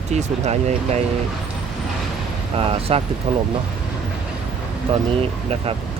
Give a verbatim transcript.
ที่สูญหายในในซากตึกถล่มเนาะตอนนี้นะครับ